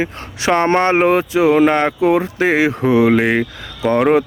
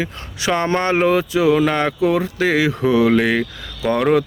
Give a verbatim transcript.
সমালোচনা করতে হলে করো